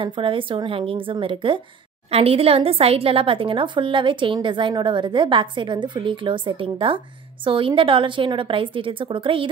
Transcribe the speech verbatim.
And ஃபுல்லாகவே stone ஹேங்கிங்ஸும் இருக்குது. And இதில் வந்து சைட்லலாம் பார்த்தீங்கன்னா ஃபுல்லாகவே செயின் டிசைனோட வருது. பேக் சைடு வந்து ஃபுல்லி க்ளோஸ் செட்டிங் தான். ஸோ இந்த டாலர் செயினோட ப்ரைஸ் டீட்டெயில்ஸும் கொடுக்குறேன். இது